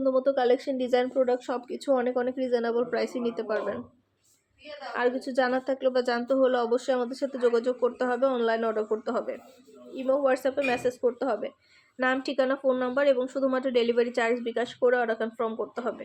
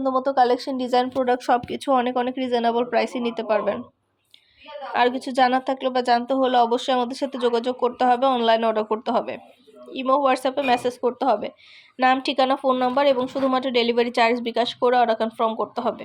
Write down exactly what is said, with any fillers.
মতো collection, design, product সব কিছু অনেক অনেক রিজনেবল প্রাইসে নিতে পারবেন। আর কিছু জানার থাকলে বা জানতে হলে অবশ্যই আমাদের সাথে যোগাযোগ করতে হবে, অনলাইনে অর্ডার করতে হবে, ইমো হোয়াটসঅ্যাপে মেসেজ করতে হবে, নাম, ঠিকানা, ফোন নাম্বার এবং শুধুমাত্র ডেলিভারি চার্জ বিকাশ করে অর্ডার কনফার্ম করতে হবে।